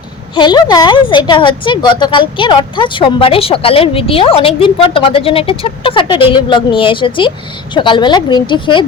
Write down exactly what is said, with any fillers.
Hello guys, এটা হচ্ছে গতকালকের অর্থাৎ সোমবারের সকালের ভিডিও। অনেকদিন পর তোমাদের জন্য একটা ছোট্টখাটো ডেইলি ব্লগ নিয়ে এসেছি। সকালবেলা গ্রিন টি খেয়ে